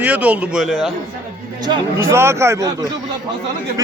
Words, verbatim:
Niye doldu böyle ya? Buzağa kayboldu.